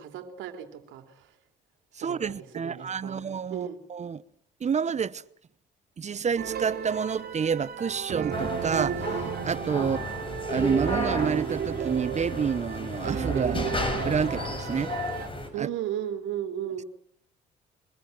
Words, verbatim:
飾ったりとかさそうですれたりするね。あんですか？うのん。ー今までつ実際に使ったものって言えばクッションとか、あと、あの孫が生まれた時にベビーのあのアフガンブランケットですね。うんうんうんうん。